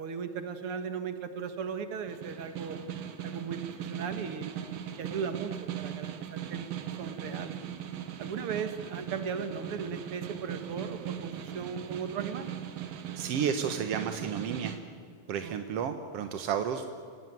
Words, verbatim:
Código Internacional de Nomenclatura Zoológica debe ser algo, algo muy profesional y que ayuda mucho para garantizar que son reales. ¿Alguna vez han cambiado el nombre de una especie por error o por confusión con otro animal? Sí, eso se llama sinonimia. Por ejemplo, Brontosaurus